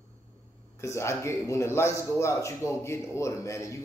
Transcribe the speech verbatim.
Cause I get when the lights go out, you gonna get in order, man, and you